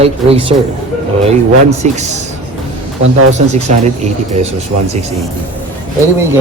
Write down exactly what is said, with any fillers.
Racer. Okay, one thousand six hundred eighty pesos, one thousand six hundred eighty. Anyway,